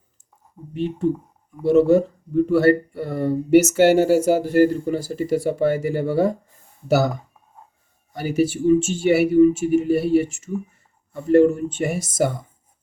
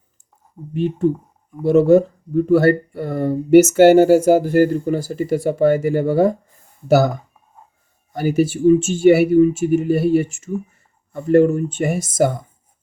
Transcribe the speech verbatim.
बी to बरोबर बी to height base काय येणार याचा दुसऱ्या त्रिकोणासाठी त्याचा पाया दिला बघा दहा आणि त्याची उंची जी आहे ती उंची दिलेली आहे एच टू आपल्याकडे उंची आहे सहा.